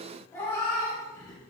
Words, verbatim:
(no speech)